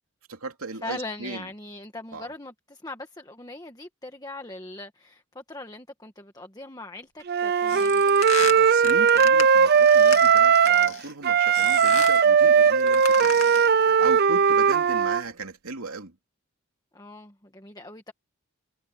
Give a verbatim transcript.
افتكرت الice فعلًا cream. يعني أنت آه. مجرد ما بتسمع بس الأغنية دي بترجع للفترة اللي أنت كنت بتقضّيها مع عيلتك في النادي ده. آه، سنين طويلة كنا بنروح النادي ده وعلى طول هُم مشغّلين داليدا ودي الأغنية اللي أنا فاكرها، أو كنت بادندن معاها كانت حلوة أوي. آه، جميلة أوي.